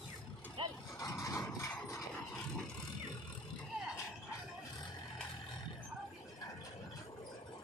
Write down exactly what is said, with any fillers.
चल